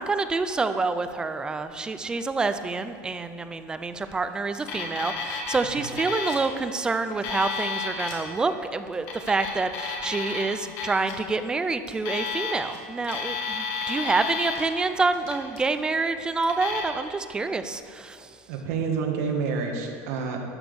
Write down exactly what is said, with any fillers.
gonna do so well with her. Uh, she, she's a lesbian, and I mean that means her partner is a female. So she's feeling a little concerned with how things are gonna look with the fact that she is trying to get married to a female. Now, do you have any opinions on uh, gay marriage and all that? I'm just curious. Opinions on gay marriage. Uh,